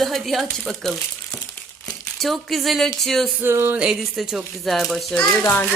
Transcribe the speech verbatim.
Hadi aç bakalım. Çok güzel açıyorsun. Edis de çok güzel başarıyor. Daha önce